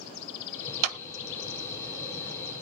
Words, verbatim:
(no speech)